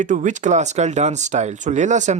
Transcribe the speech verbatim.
to which classical dance style? So Leela Samson